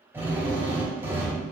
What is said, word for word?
(no speech)